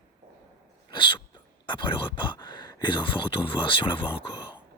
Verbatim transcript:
La soupe. Après le repas, les enfants retournent voir si on la voit encore.